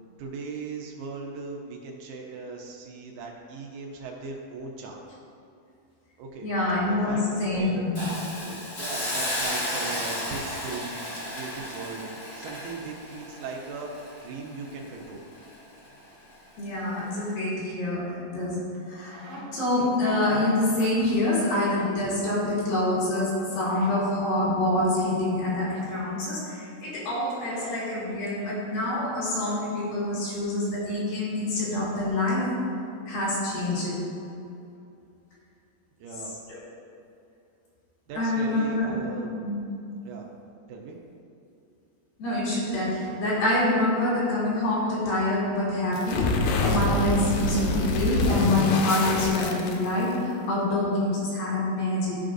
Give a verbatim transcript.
Today's world, uh, we can check, uh, see that e-games have their own charm. Okay, Yeah, I the was fact, saying that. yeah, the fact uh, big stories, creative world, something that feels like a dream you can control. Yeah, it's a great to hear this. So, uh, in the same years, I noticed of the clouds, the sound of uh, walls hitting and the environments. It all felt like a real, but now uh, so many people was chooses the e-game instead of the life has changed. Yeah, I that's really, remember. uh, yeah, tell me. No, you should tell that I remember the coming home the tired but happy. My legs used to be weak and my heart was felt light. Outdoor games had a magic.